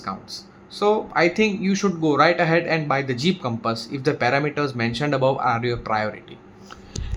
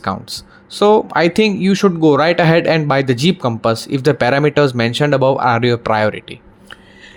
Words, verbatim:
counts. So I think you should go right ahead and buy the Jeep Compass if the parameters mentioned above are your priority.